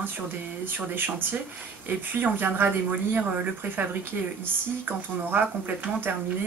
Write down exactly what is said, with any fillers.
sur des, sur des chantiers. Et puis on viendra démolir le préfabriqué ici quand on aura complètement terminé